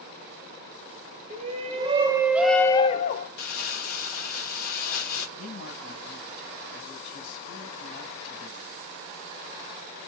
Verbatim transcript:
You are an act of which his spirit loved to be.